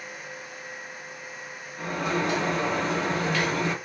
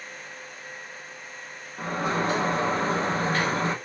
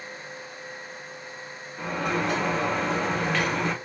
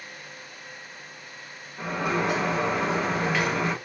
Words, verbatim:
(no speech)